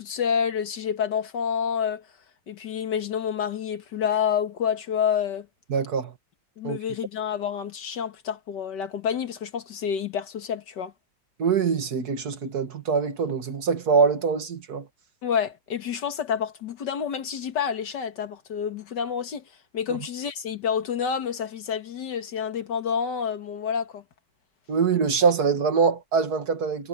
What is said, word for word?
toute seule, si j'ai pas d'enfant, euh, et puis imaginons mon mari est plus là ou quoi, tu vois, euh, D'accord. je me Ok. verrais bien avoir un petit chien plus tard pour euh, la compagnie, parce que je pense que c'est hyper sociable, tu vois. Oui, c'est quelque chose que tu as tout le temps avec toi, donc c'est pour ça qu'il faut avoir le temps aussi, tu vois. Ouais, et puis je pense que ça t'apporte beaucoup d'amour, même si je dis pas, les chats, elles t'apportent euh, beaucoup d'amour aussi. Mais comme tu disais, c'est hyper autonome, ça fait sa vie, euh, c'est indépendant, euh, bon voilà quoi. Oui, oui, le chien, ça va être vraiment H vingt-quatre avec toi.